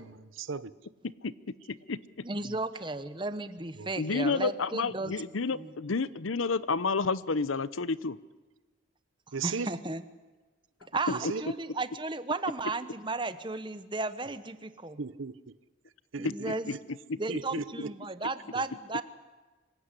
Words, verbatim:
Savage. It's okay. Let me be fake Do you here. know that Let's take Amal? Do those. you, do you know? Do you, do you know that Amal's husband is an Acholi too? You see? Ah, You see? actually, actually, one of my auntie married Acholis. They are very difficult. They, they talk too much. That that that.